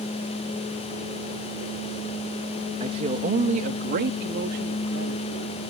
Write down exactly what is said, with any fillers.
I feel only a great emotion.